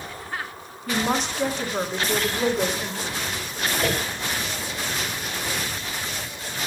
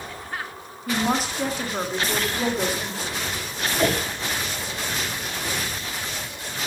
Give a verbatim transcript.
You must get to her before the drill goes empty.